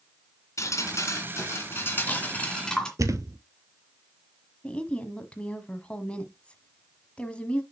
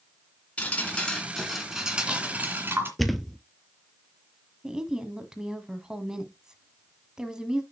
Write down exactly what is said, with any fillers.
The Indian looked me over whole minutes. There was a